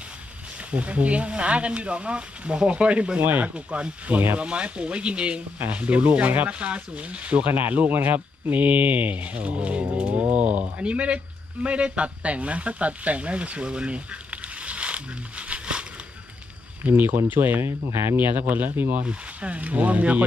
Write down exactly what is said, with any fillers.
โอ้โหข้างหน้ากันอยู่ดอกเนาะบอยเบอร์สามกูก่อนส่วนผลไม้ปลูกไว้กินเองอ่ะดูลูกมันครับราคาสูงดูขนาดลูกมันครับนี่โอ้โหอันนี้ไม่ได้ไม่ได้ตัดแต่งนะถ้าตัดแต่งน่าจะสวยกว่านี้ยังมีคนช่วยไหมต้องหาเมียสักคนแล้วพี่มอนใช่เพราะว่าเมีย